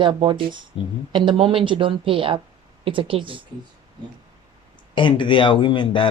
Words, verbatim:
their bodies. Mm-hmm. And the moment you don't pay up, it's a case. It's a case. Yeah. And there are women that